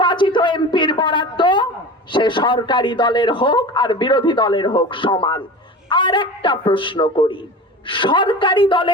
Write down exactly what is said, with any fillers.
নির্বাচিত এমপির বরাদ্দ সে সরকারি দলের হোক আর বিরোধী দলের হোক সমান। আর একটা প্রশ্ন করি, সরকারি দলের